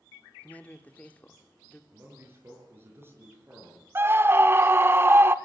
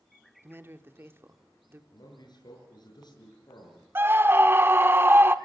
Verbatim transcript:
Commander of the Faithful. The... Lumby Scope was a distant farmer.